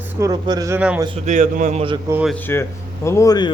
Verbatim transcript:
Скоро переженемо сюди, я думаю, може когось ще Глорію.